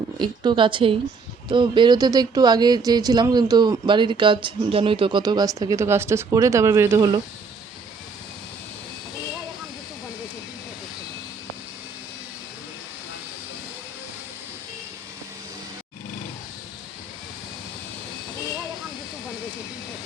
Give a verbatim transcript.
একটু কাছেই, তো বেরোতে তো একটু আগে চেয়েছিলাম, কিন্তু বাড়ির কাজ জানোই তো কত কাজ থাকে, তো কাজ টাজ করে তারপর বেরোতে হলো।